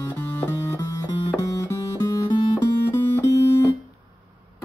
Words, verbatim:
(no speech)